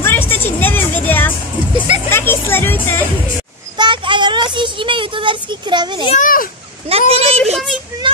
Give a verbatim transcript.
Budeš točit, nevím, videa. Taky sledujte. Tak a rozjíždíme youtuberský kraviny. Jo, na ty nejvíc.